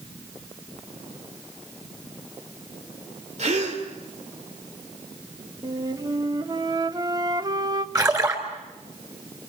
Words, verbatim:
(no speech)